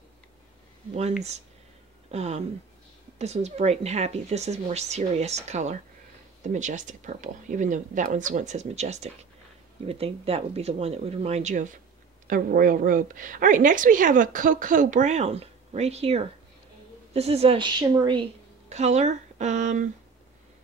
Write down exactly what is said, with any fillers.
One's, um, this one's bright and happy. This is more serious color, the majestic purple. Even though that one's the one that says majestic. You would think that would be the one that would remind you of a royal robe. All right, next we have a cocoa brown right here. This is a shimmery color. Um,